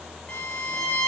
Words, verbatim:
(no speech)